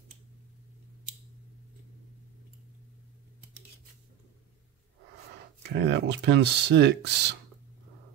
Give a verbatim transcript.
Okay, that was pin six.